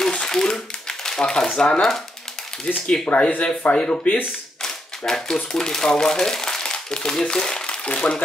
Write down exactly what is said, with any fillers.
School का खजाना, जिसकी प्राइस है five rupees. Back to school लिखा हुआ है। तो चलिए से ओपन